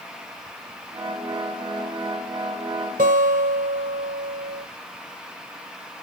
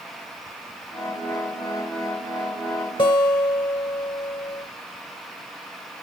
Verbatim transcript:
(no speech)